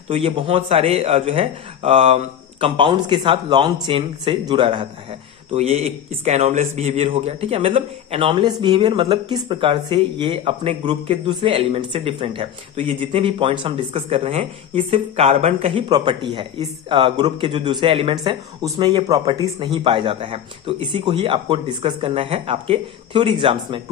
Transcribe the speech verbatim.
तो ये बहुत सारे जो है कंपाउंड्स के साथ लॉन्ग चेन से जुड़ा रहता है। तो ये एक इसका एनॉमलेस बिहेवियर हो गया, ठीक है। मतलब एनॉमलेस बिहेवियर मतलब किस प्रकार से ये अपने ग्रुप के दूसरे एलिमेंट से डिफरेंट है। तो ये जितने भी पॉइंट्स हम डिस्कस कर रहे हैं ये सिर्फ कार्बन का ही प्रॉपर्टी है। इस ग्रुप के जो दूसरे एलिमेंट्स हैं उसमें ये प्रॉपर्टीज नहीं पाया जाता है। तो इसी को ही आपको डिस्कस करना है आपके थ्योरी एग्जाम्स में।